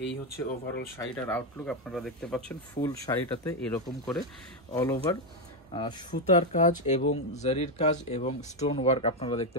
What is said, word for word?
এই হচ্ছে ওভারঅল শাড়িটার আউটলুক। আপনারা দেখতে পাচ্ছেন ফুল শাড়িটাতে এরকম করে অল ওভার সুতার কাজ এবং জারির কাজ এবং স্টোন ওয়ার্ক আপনারা দেখতে